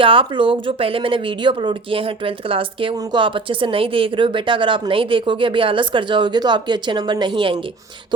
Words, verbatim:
आप लोग जो पहले मैंने वीडियो अपलोड किए हैं ट्वेल्थ क्लास के उनको आप अच्छे से नहीं देख रहे हो बेटा, अगर आप नहीं देखोगे अभी आलस कर जाओगे तो आपके अच्छे नंबर नहीं आएंगे। तो